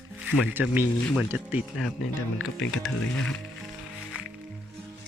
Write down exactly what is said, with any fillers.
เหมือนจะมีเหมือนจะติดนะครับเนี่ยแต่มันก็เป็นกระเทยนะครับ